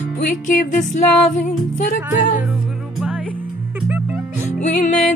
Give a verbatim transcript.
We keep this loving for the girl. We made